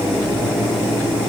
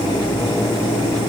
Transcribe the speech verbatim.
(no speech)